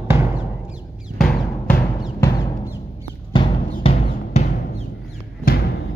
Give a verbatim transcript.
(no speech)